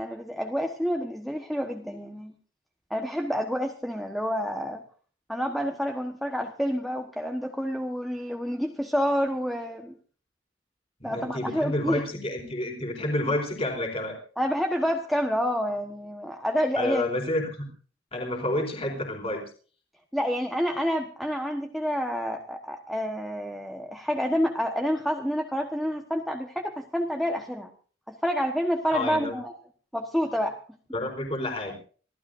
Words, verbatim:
أنا بالنسبة أجواء السينما بالنسبة لي حلوة جدا يعني. أنا بحب أجواء السينما اللي هو هنقعد بقى نتفرج ونتفرج على الفيلم بقى والكلام ده كله وال- ونجيب فشار و لا انت طبعا أحلى بتحب الفايبس بكتير. ك... انت انت بتحب الفايبس كامله كمان. أنا بحب الفايبس كاملة اه يعني أداء لا انا يعني. بس انا ما فوتش حته في الفايبس. لا يعني انا انا انا عندي كده آه، حاجه ادام ادام خلاص ان انا قررت ان انا هستمتع بالحاجه فاستمتع بيها لاخرها. هتفرج على فيلم اتفرج اه بقى يعني م- مبسوطه بقى. جربي كل حاجه.